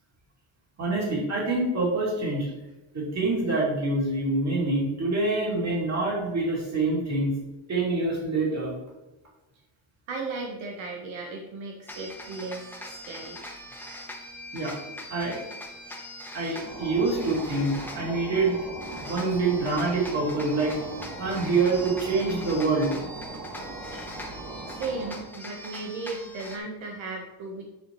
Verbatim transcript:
Honestly, I think purpose changed. The things that gives you meaning today may not be the same things ten years later. I like that idea, it makes it less scary. Yeah, I I used to think I needed one big dramatic purpose like I'm here to change the world. Same, but maybe it doesn't have to be